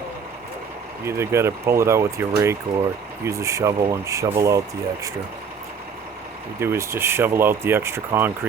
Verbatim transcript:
You either got to pull it out with your rake or use a shovel and shovel out the extra. What we do is just shovel out the extra concrete.